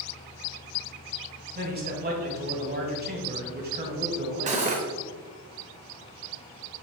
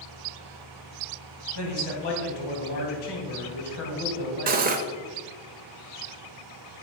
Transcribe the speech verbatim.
Then he stepped lightly toward the larger chamber in which Colonel Woodville lay.